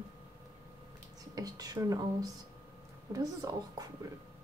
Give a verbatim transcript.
Sieht echt schön aus. Und das ist auch cool.